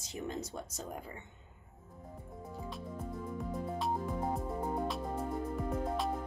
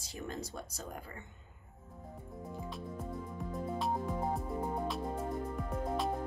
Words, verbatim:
humans whatsoever.